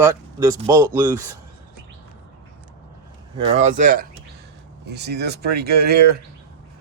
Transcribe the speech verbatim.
cut this bolt loose. Here, how's that? You see this pretty good here?